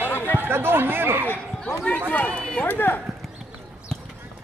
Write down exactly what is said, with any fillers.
Tá dormindo.